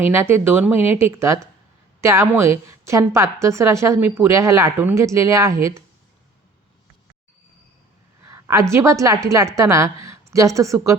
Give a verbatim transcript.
महिना ते दोन महिने टिकतात. त्यामुळे छान पातळसर अशा मी पुऱ्या ह्या लाटून घेतलेल्या आहेत. अजिबात लाटी लाटताना जास्त सुकं